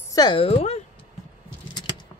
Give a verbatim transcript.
So